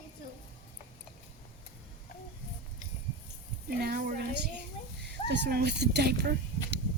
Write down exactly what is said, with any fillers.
Now we're gonna see this one with the diaper.